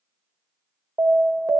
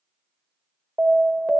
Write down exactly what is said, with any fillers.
(no speech)